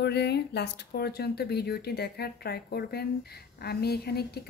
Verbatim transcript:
করে লাস্ট পর্যন্ত ভিডিওটি দেখার ট্রাই করবেন। আমি এখানে একটি